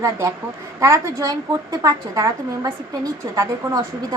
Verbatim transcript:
দেখো তারা তো জয়েন করতে পারছো, তারা তো মেম্বারশিপটা নিচ্ছ, তাদের কোনো অসুবিধা